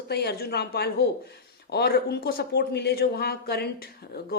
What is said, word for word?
सकता है अर्जुन रामपाल हो और उनको सपोर्ट मिले जो वहाँ करंट